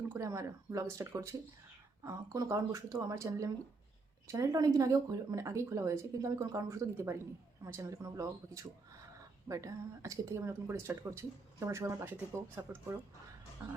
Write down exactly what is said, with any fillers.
করে আমার blog start করছি। কোনো কারণবশত আমার চ্যানেলে আমি চ্যানেলটা অনেক দিন আগেও মানে আগেই খোলা হয়েছে, কিন্তু আমি কোনো কারণবশত দিতে পারিনি আমার চ্যানেলে কোনো ব্লগ বা কিছু। বাট আজকের থেকে আমি নতুন করে স্টার্ট করছি। তোমরা সবাই আমার পাশে থেকেও সাপোর্ট করো।